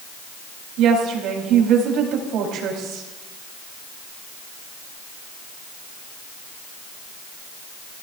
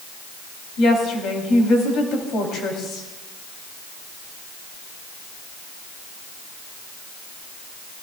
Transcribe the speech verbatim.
Yesterday he visited the fortress.